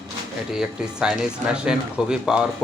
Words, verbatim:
এটি একটি Chinese machine, খুবই পাওয়ারফুল।